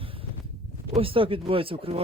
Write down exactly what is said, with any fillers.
Ось так відбувається укривання.